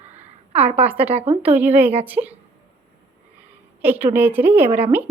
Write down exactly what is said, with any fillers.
আর পাস্তাটা এখন তৈরি হয়ে গেছে। একটু নেড়ে চেড়ে এবার আমি